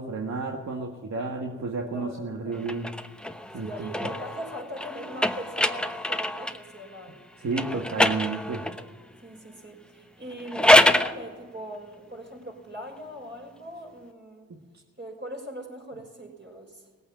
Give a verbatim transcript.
frenar, cuándo girar, y pues ya conocen el río bien. Sí, hace falta tener una persona profesional. Sí, totalmente. Sí, sí, sí. Y eh, tipo, por ejemplo, playa o algo, ¿cuáles son los mejores sitios?